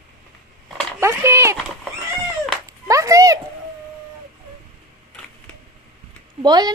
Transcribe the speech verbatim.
Bakit? Bakit? Bola